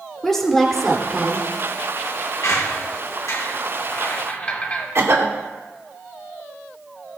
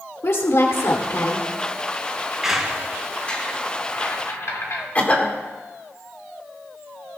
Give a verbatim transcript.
Where's some black soap, Patty?